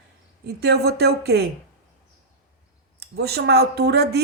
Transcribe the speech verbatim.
Então, eu vou ter o quê? Vou chamar a altura de